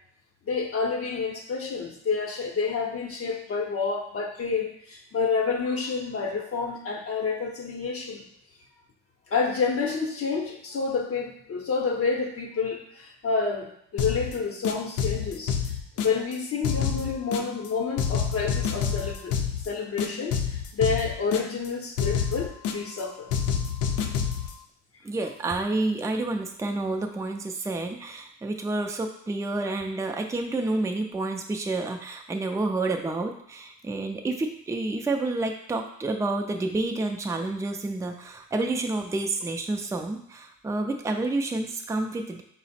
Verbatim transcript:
They are living expressions. They, are sh- they have been shaped by war, by pain, by revolution, by reform, and uh, reconciliation. As generations change, so the pe- so the way the people uh, relate to the songs changes. When we sing them during mo- moments of crisis or celebra- celebration, their original spirit will resurface. Yeah, I I do understand all the points you said, which were so clear, and uh, I came to know many points which uh, I never heard about. And if it if I would like talk about the debate and challenges in the evolution of this national song, uh, with evolutions come with